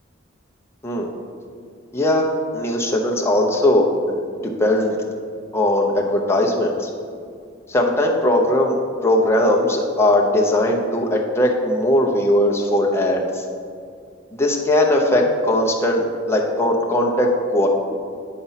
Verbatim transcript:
Hmm. Yeah, news channels also depend on advertisements. Sometimes program programs are designed to attract more viewers for ads. This can affect constant like con- contact quality.